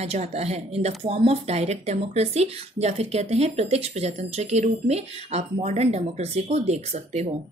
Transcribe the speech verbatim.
जाता है in the form of direct democracy, या फिर कहते हैं प्रत्यक्ष प्रजातंत्र के रूप में आप मॉडर्न डेमोक्रेसी को देख सकते हो।